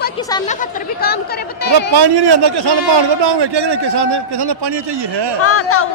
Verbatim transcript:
किसानों खातर भी काम करे। पानी नहीं आता किसान मान को डांगे क्या किसान किसान पानी चाहिए है।